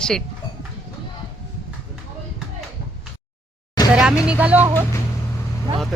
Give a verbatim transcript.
शेट. तर आम्ही निघालो आहोत.